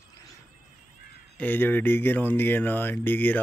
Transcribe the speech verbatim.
ਇਹ ਜਿਹੜੀ ਡੀਗਰ ਹੁੰਦੀ ਹੈ ਨਾ ਡੀਗਰ